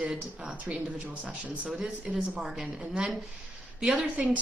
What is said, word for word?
did uh, three individual sessions. So it is it is a bargain. And then the other thing